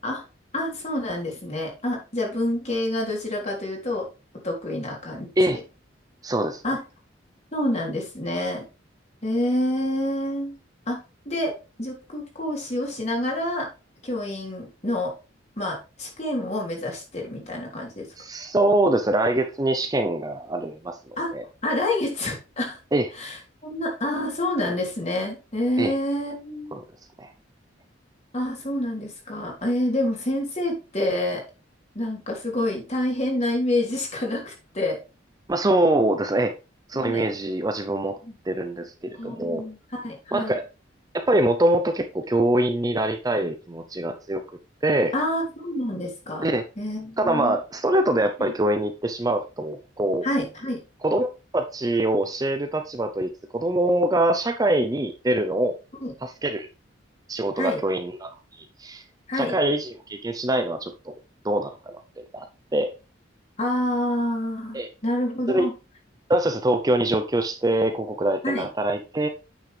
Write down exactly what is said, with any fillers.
あ、あ、そうなんですね。あ、じゃあ文系がどちらかというとお得意な感ええ、じ。そうですね。あ、そうなんですね。えー、あ、で、塾講師をしながら、教員の、まあ、試験を目指してるみたいな感じですか？そうです。来月に試験がありますのあ、で。あ、来月。ええ、そんな、あ、そうなんですね。えええ、ー、そうですね。あ、そうなんですか。えー、でも先生って、なんかすごい大変なイメージしかなくて。まあそうですね。ええ、そのイメーはい。ジは自分も持ってるんですけれども、うんはい、まあなんか、はい。やっぱりもともと結構教員になりたい気持ちが強くって、ああ、そうなんですか。で、えただー、まあ、ストレートでやっぱり教員に行ってしまうと、こう、はい、はい。子供たちを教える立場と言いつつ、子供が社会に出るのを助ける仕事がはい、教員なのに、社はい。会人を経験しないのはちょっとどうなのかなっていうのがあって、ああ、で、なるほそれにど。私たち東京に上京して広告代理店ではい、働いて、